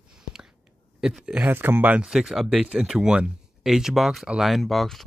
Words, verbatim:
It has combined six updates into one: Age Box, Alliance Box,